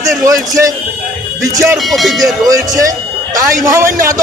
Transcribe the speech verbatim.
রয়েছে বিচারপতিদের রয়েছে, তাই মহামান্য